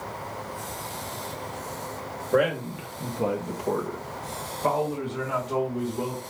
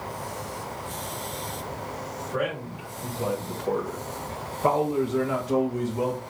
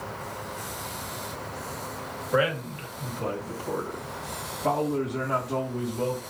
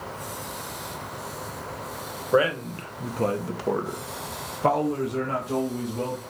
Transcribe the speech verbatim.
Friend, replied the porter, fowlers are not always welcome.